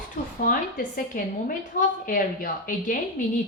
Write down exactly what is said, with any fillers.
To find the second moment of area, again we need